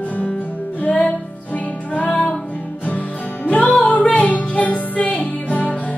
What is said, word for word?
left we drown. No rain can save us.